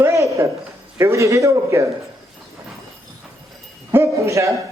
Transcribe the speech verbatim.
Poète, je vais vous dire donc, mon cousin,